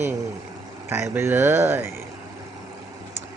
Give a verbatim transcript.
ใส่ไปเลย